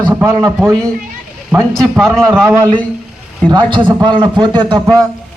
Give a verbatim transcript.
పాలన పోయి మంచి పాలన రావాలి. ఈ రాక్షస పాలన పోతే తప్ప